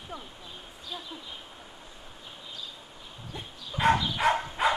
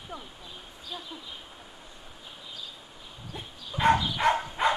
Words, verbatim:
Что он там?